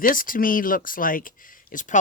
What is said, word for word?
This to me looks like it's probably